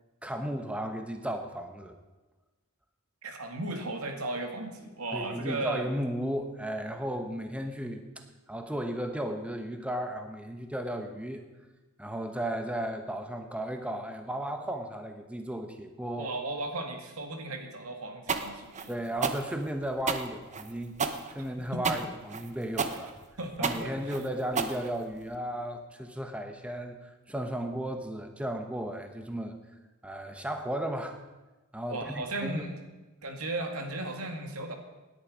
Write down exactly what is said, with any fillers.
砍木头，然后给自己造个房子。砍木头再造一个房子，哇，这个造一个木屋，哎，然后每天去，然后做一个钓鱼的鱼竿，然后每天去钓钓鱼，然后在在岛上搞一搞，哎，挖挖矿啥的，给自己做个铁锅。哇，挖挖矿你说不定还可以找到黄金。对，然后再顺便再挖一点黄金，顺便再挖一点黄金备用的。每天就在家里钓钓鱼啊，吃吃海鲜，涮涮锅子，这样过，哎，就这么，呃，瞎活着吧。然后好像感觉感觉好像小岛